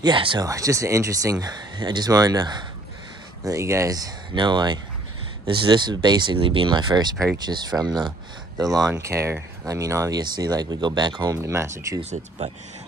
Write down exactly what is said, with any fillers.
yeah, so just interesting. I just wanted to let you guys know I this this would basically be my first purchase from the the lawn care. I mean, obviously, like, we go back home to Massachusetts, but